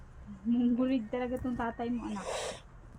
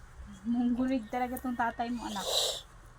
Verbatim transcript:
Munggulig talaga tong tatay mo, anak.